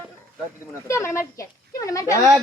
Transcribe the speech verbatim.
Dia mana market? Dia mana market?